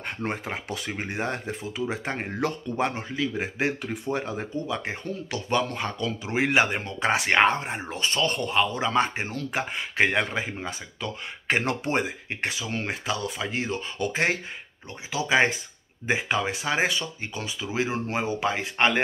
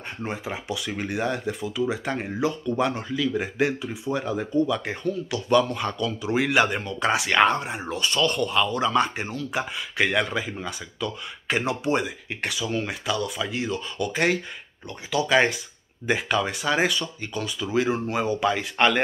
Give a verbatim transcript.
Nuestras posibilidades de futuro están en los cubanos libres dentro y fuera de Cuba, que juntos vamos a construir la democracia. Abran los ojos ahora más que nunca, que ya el régimen aceptó que no puede y que son un estado fallido, ¿ok? Lo que toca es descabezar eso y construir un nuevo país.